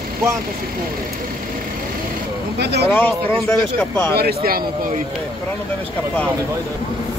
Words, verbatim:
Quanto sicuro? Non però, però non deve scappare. Lo arrestiamo no, poi. Eh, però non deve scappare.